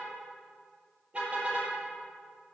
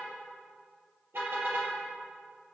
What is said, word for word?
(no speech)